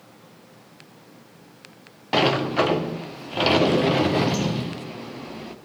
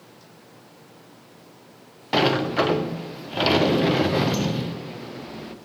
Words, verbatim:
(no speech)